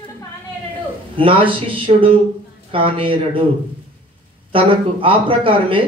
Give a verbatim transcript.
నా శిష్యుడు కానేరడు. తనకు ఆ ప్రకారమే